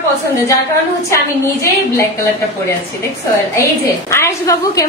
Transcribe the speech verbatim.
পছন্দ, যার কারণে হচ্ছে আমি নিজেই ব্ল্যাক কালারটা পরে আছি। দেখছো? এই যে আয়েশ বাবু